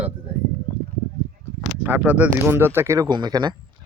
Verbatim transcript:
আপনাদের জীবনযাত্রা কীরকম এখানে?